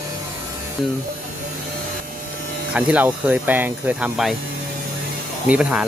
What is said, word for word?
คันที่เราเคยแปลงเคยทำไปมีปัญหา